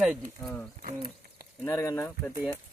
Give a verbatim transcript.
విన్నారు కన్నా ప్రతి